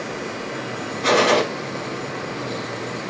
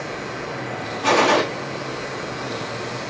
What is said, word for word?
(no speech)